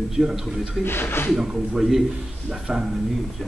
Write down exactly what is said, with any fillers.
Dur à trouver très facile. Donc on voyait la femme nue qui